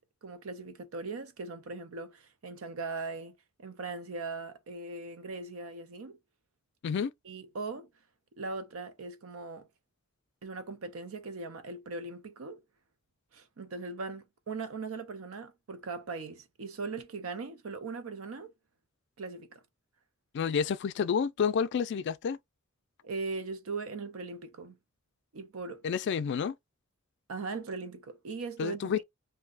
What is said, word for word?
como clasificatorias, que son, por ejemplo, en Shanghái, en Francia, eh, en Grecia y así. Ujú. Y o la otra es como, es una competencia que se llama el preolímpico. Entonces van una, una sola persona por cada país y solo el que gane, solo una persona clasifica. No, ¿y ese fuiste tú? ¿Tú en cuál clasificaste? Eh, yo estuve en el preolímpico y por, En ese mismo, ¿no? ajá, el preolímpico. Y estuve Entonces tú también, fuiste.